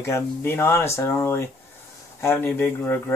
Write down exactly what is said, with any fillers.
Like, I'm being honest, I don't really have any big regrets.